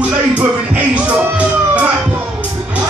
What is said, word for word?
Labour in Asia.